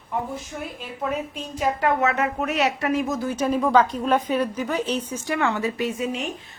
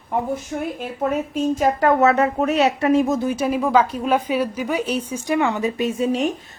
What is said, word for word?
অবশ্যই এরপরে তিন চারটা অর্ডার করে একটা নিব দুইটা নিব বাকিগুলা ফেরত দিব, এই সিস্টেম আমাদের পেজে নেই।